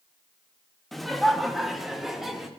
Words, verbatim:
(no speech)